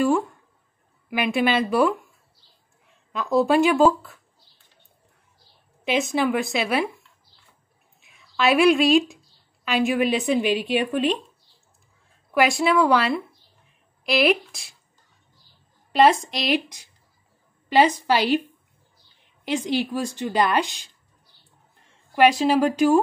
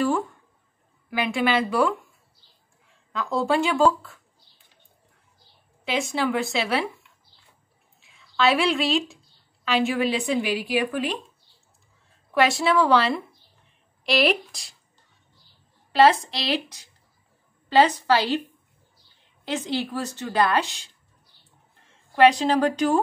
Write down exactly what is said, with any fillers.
to mental math book. Now open your book. Test number seven. I will read and you will listen very carefully. Question number one. eight plus eight plus five is equals to dash. Question number two.